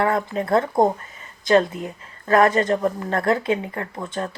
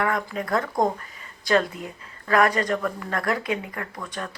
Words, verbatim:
अपने घर को चल दिए। राजा जब अपने नगर के निकट पहुंचा तो